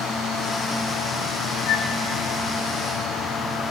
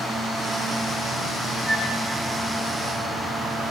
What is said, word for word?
(no speech)